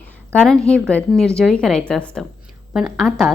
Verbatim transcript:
कारण हे व्रत निर्जळी करायचं असतं. पण आता